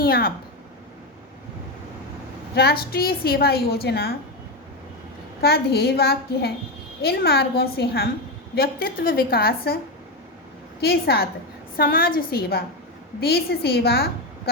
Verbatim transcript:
आप राष्ट्रीय सेवा योजना का ध्येय वाक्य है। इन मार्गों से हम व्यक्तित्व विकास के साथ समाज सेवा, देश सेवा